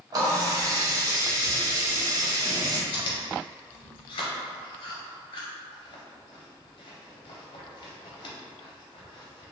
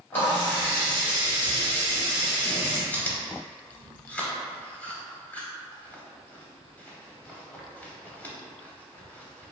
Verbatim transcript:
(no speech)